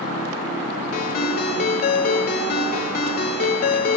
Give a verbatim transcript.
(no speech)